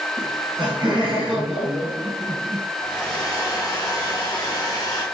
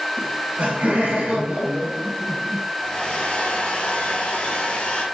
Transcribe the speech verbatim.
(no speech)